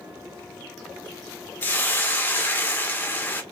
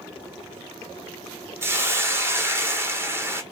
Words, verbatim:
(no speech)